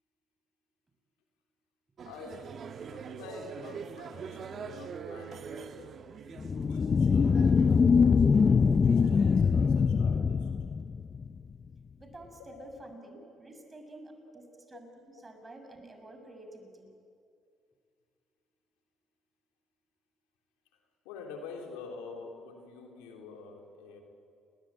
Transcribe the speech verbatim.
Without stable funding, risk taking is the struggle to survive and evolve creativity. What advice uh, would you give uh, a